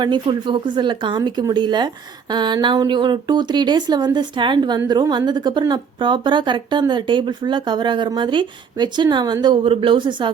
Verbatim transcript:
பண்ணி full focus இல்லை காமிக்க முடியல. நான் ஒரு டூ த்ரீ டேஸில் வந்து ஸ்டாண்ட் வந்துடும். வந்ததுக்கப்புறம் நான் ப்ராப்பராக கரெக்டாக அந்த டேபிள் ஃபுல்லாக கவர் ஆகிற மாதிரி வச்சு நான் வந்து ஒவ்வொரு ப்ளவுஸஸ்